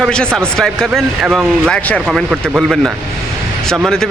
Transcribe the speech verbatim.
অবশ্যই সাবস্ক্রাইব করবেন এবং লাইক শেয়ার কমেন্ট করতে ভুলবেন না। সম্মানিত